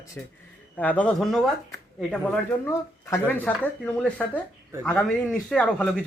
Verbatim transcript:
আচ্ছা দাদা ধন্যবাদ এইটা বলার জন্য। থাকবেন সাথে তৃণমূলের সাথে, আগামী দিন নিশ্চয়ই আরো ভালো কিছু